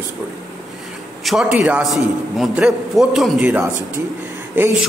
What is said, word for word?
ছটি রাশির মধ্যে প্রথম যে রাশিটি এই